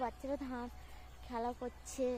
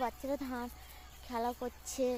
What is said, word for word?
বাচ্চারা ধান খেলা করছে।